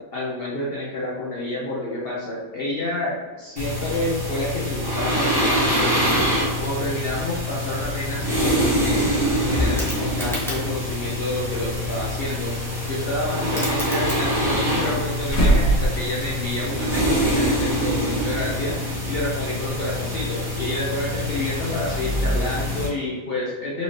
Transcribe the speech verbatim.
al momento de tener que hablar con ella, porque ¿qué pasa? Ella siempre fue la que se buscaba conmigo. Cuando terminamos, pasaron apenas seis meses sin tener contacto, conocimiento de lo que lo estaba haciendo. Yo estaba básicamente hablando con ella hasta que ella me envía un mensaje de muchas gracias y le respondí con un corazoncito. Y ella después me escribiendo para seguir charlando y pues el tema